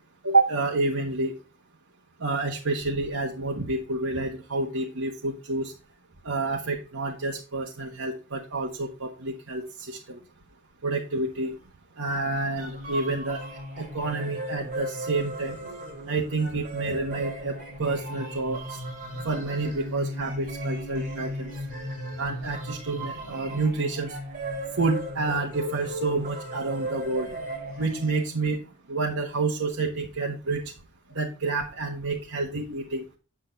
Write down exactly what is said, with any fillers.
uh, evenly, uh, especially as more people realize how deeply food choice uh, affect not just personal health but also public health systems, productivity, and even the economy at the same time. I think it may remain a personal choice for many because habits, cultural patterns, and access to uh, nutrition food uh, differ so much around the world, which makes me wonder how society can bridge that gap and make healthy eating